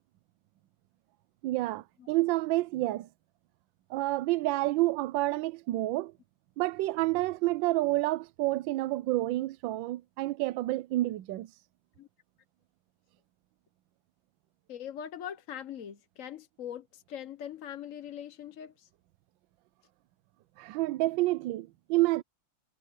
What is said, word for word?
Yeah, in some ways, yes. Uh, we value academics more, but we underestimate the role of sports in our growing strong and capable individuals. Okay, what about families? Can sports strengthen family relationships? Definitely. Imagine